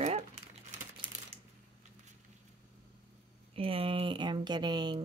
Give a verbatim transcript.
I am getting